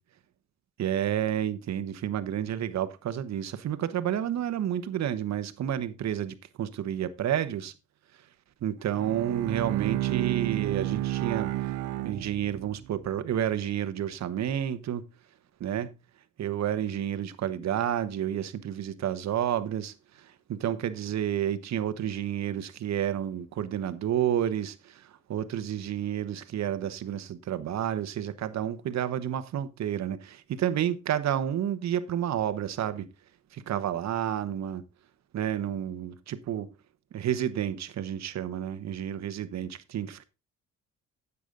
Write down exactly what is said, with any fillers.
É, entende. Firma grande é legal por causa disso. A firma que eu trabalhava não era muito grande, mas como era empresa de que construía prédios, então realmente a gente tinha engenheiro, vamos supor, pra- eu era engenheiro de orçamento, né? Eu era engenheiro de qualidade, eu ia sempre visitar as obras. Então, quer dizer, aí tinha outros engenheiros que eram coordenadores, outros engenheiros que eram da segurança do trabalho, ou seja, cada um cuidava de uma fronteira, né? E também cada um ia para uma obra, sabe? Ficava lá numa, né, num tipo residente que a gente chama, né? Engenheiro residente que tinha que